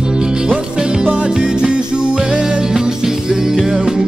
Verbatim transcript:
Você pode de joelhos dizer que é um